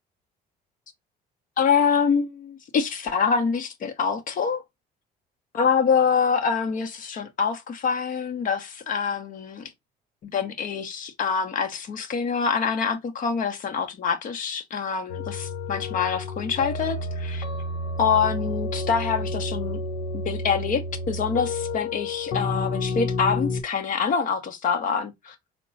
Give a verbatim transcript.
Ähm, ich fahre nicht viel Auto, aber, ähm, mir ist es schon aufgefallen, dass, ähm, wenn ich, ähm, als Fußgänger an eine Ampel komme, dass dann automatisch, ähm, das manchmal auf grün schaltet. Und daher habe ich das schon be erlebt, besonders wenn ich äh, wenn spät abends keine anderen Autos da waren.